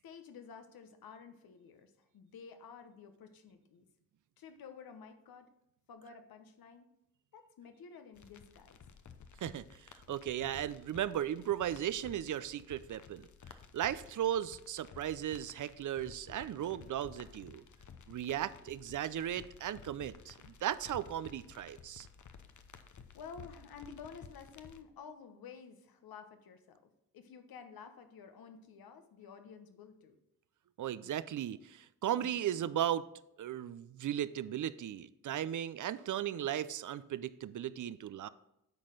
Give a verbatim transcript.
Stage disasters aren't failures, they are the opportunities. Tripped over a mic cord, forgot a punchline. That's material in disguise. Okay, yeah, and remember, improvisation is your secret weapon. Life throws surprises, hecklers, and rogue dogs at you. React, exaggerate, and commit. That's how comedy thrives. Well, and the bonus lesson, always laugh at yourself. If you can laugh at your own chaos, the audience will too. Oh, exactly. Comedy is about uh, relatability, timing, and turning life's unpredictability into laughter.